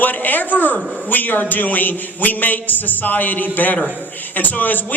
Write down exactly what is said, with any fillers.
Whatever we are doing, we make society better. And so as we